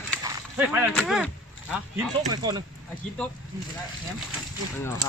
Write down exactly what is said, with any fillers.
เฮ้ยไปเลยฮะกินโต๊ะไปก่อนนึงไอ้กินโต๊ะนี่ไปแล้วแหนม